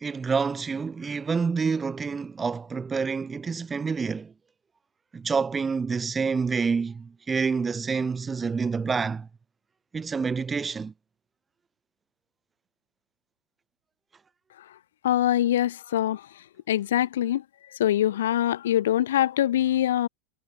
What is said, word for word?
It grounds you. Even the routine of preparing it is familiar. Chopping the same way, hearing the same sizzle in the pan. It's a meditation. Uh, yes, uh, exactly. So you have you don't have to be. Uh,